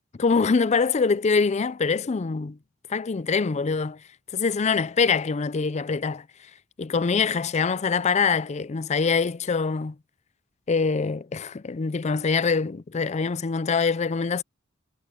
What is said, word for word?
Como cuando parece colectivo de línea, pero es un fucking tren, boludo. Entonces uno no espera que uno tiene que apretar. Y con mi vieja llegamos a la parada que nos había dicho, eh, tipo, nos había re- re- habíamos encontrado ahí recomendaciones.